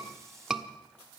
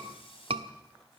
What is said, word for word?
(no speech)